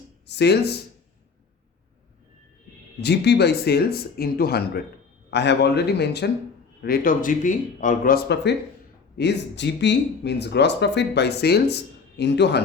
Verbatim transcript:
sales, G P by sales into one hundred. I have already mentioned rate of G P or gross profit is G P means gross profit by sales into one hundred.